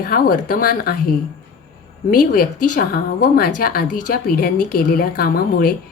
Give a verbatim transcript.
हा वर्तमान आहे. मी व्यक्तिशः व माझ्या आधीच्या पिढ्यांनी केलेल्या कामामुळे